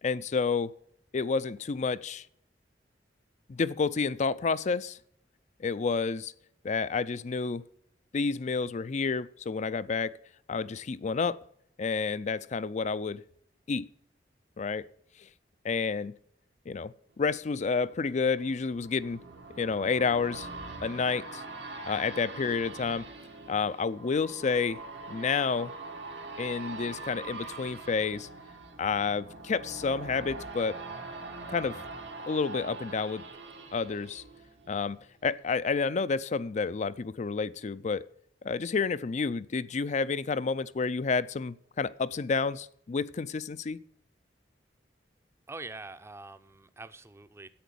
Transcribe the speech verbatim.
and so it wasn't too much difficulty in thought process. It was that I just knew these meals were here, so when I got back, I would just heat one up, and that's kind of what I would eat, right? And you know, rest was uh, pretty good. Usually was getting you know eight hours a night uh, at that period of time. Uh, I will say now in this kind of in between phase, I've kept some habits, but kind of a little bit up and down with others. Um, I, I, I know that's something that a lot of people can relate to, but uh, just hearing it from you, did you have any kind of moments where you had some kind of ups and downs with consistency? Oh yeah, um, absolutely.